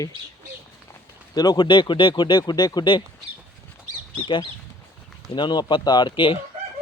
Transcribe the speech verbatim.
ਚਲੋ ਖੁੱਡੇ ਖੁੱਡੇ ਖੁੱਡੇ ਖੁੱਡੇ ਖੁੱਡੇ ਠੀਕ ਹੈ। ਇਹਨਾਂ ਨੂੰ ਆਪਾਂ ਤਾੜ ਕੇ